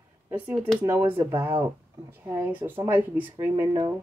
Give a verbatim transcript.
Let's see what this no is about. Okay, so somebody could be screaming no.